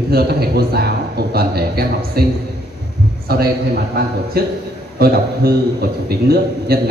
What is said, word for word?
Thưa các thầy cô giáo cùng toàn thể các em học sinh, sau đây thay mặt ban tổ chức, tôi đọc thư của Chủ tịch nước nhân